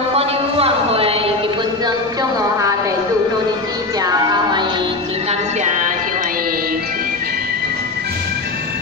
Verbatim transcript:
欢迎晚会基本上中路下地主努力支持，啊欢迎，真感谢。